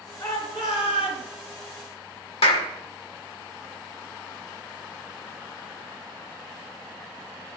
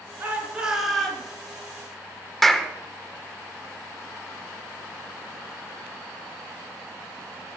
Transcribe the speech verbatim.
(no speech)